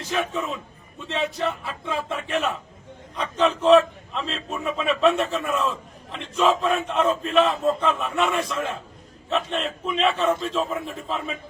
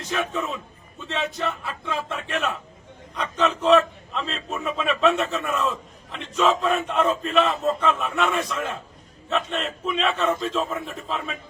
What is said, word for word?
निषेध करून उद्याच्या अठरा तारखेला अक्कलकोट आम्ही पूर्णपणे बंद करणार आहोत आणि जोपर्यंत आरोपीला मोका लागणार नाही, सगळ्या त्यातले एकूण एक आरोपी जोपर्यंत डिपार्टमेंट